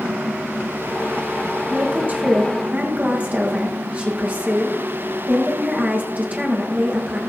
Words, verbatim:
Make it true, unglossed over, she pursued, bending her eyes determinedly upon